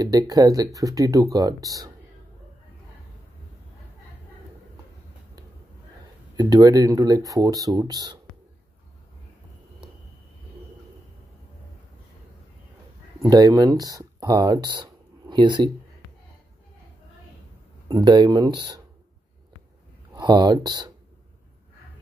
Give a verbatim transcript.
deck has like fifty-two cards. It divided into like four suits. Diamonds, hearts. Here see. Diamonds, hearts,